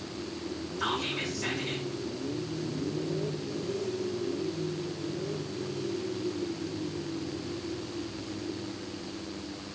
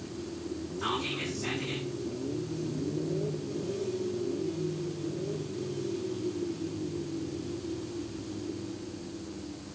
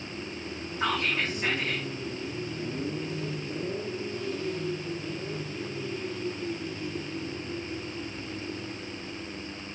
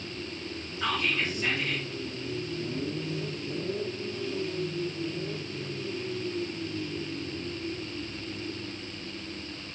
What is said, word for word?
Talking is setting.